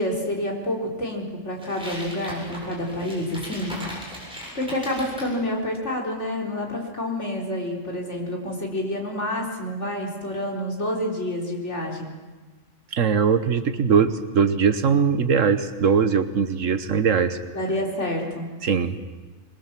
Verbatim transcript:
seria pouco tempo para cada lugar, para cada país, assim? Porque acaba ficando meio apertado, né? Não dá para ficar um mês aí, por exemplo. Eu conseguiria no máximo, vai, estourando uns doze dias de viagem. É, eu acredito que doze, doze dias são ideais. Doze ou quinze dias são ideais. Daria certo. Sim.